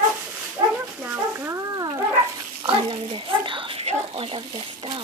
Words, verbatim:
Now go. All of the stuff. Show all of the stuff.